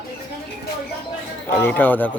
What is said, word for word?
আর এটাও দেখো